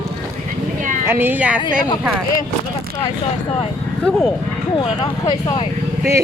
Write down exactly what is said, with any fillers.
อันนี้ยาเส้นค่ะแล้วก็ซอยซอยซอยคือหูหูแล้วเนาะเคยซอย